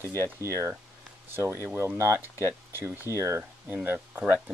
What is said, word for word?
to get here, so it will not get to here in the correct